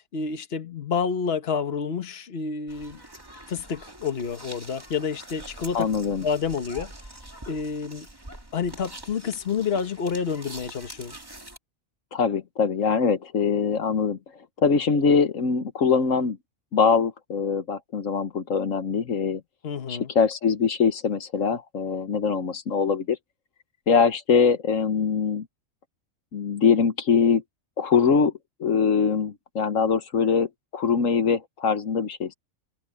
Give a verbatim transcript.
İii, işte, balla kavrulmuş, iii, fıstık oluyor orada ya da, işte, çikolata Anladım. badem oluyor. Emm, hani, tatlı kısmını birazcık oraya döndürmeye çalışıyorum. Tabii, tabii. Yani, evet, eee, anladım. Tabii, şimdi, ımm, kullanılan bal, ııı, baktığın zaman burada önemli. Eee, Hı hı. şekersiz bir şeyse mesela, eee, neden olmasın, o olabilir. Veya, işte, emm, diyelim ki kuru, ımm, yani, daha doğrusu, böyle, kuru meyve tarzında bir şeyse